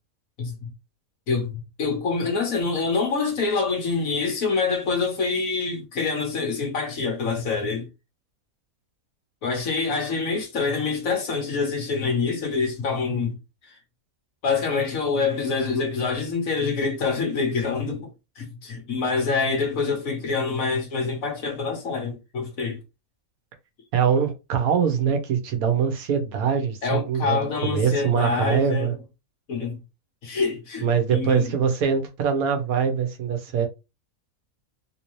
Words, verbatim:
Eu, eu, come... não, assim, eu não eu não gostei logo de início, mas depois eu fui criando si- simpatia pela série. Eu achei, achei meio estranho, meio estressante de assistir no início. Eles ficavam basicamente o episódio, os episódios inteiros gritando e brigando. Mas aí depois eu fui criando mais, mais empatia pela série. Gostei. É um caos, né, que te dá uma ansiedade, É o assim, né, caos no da começo, uma ansiedade. raiva, mas depois que você entra na vibe, assim, da série,